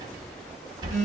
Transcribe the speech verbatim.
(no speech)